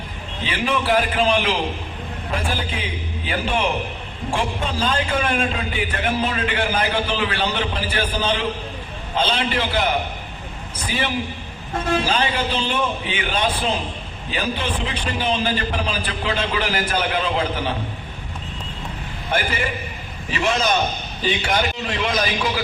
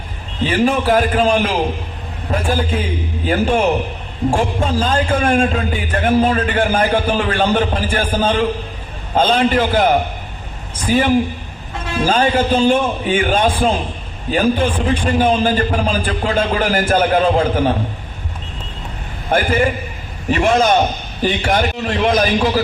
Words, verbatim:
ఎన్నో కార్యక్రమాలు ప్రజలకి ఎంతో గొప్ప నాయకులైనటువంటి జగన్మోహన్ రెడ్డి గారి నాయకత్వంలో వీళ్ళందరూ పనిచేస్తున్నారు. అలాంటి ఒక సీఎం నాయకత్వంలో ఈ రాష్ట్రం ఎంతో సుభిక్షంగా ఉందని చెప్పని మనం చెప్పుకోవడానికి కూడా నేను చాలా గర్వపడుతున్నాను. అయితే ఇవాళ ఈ కార్యక్రమం ఇవాళ ఇంకొక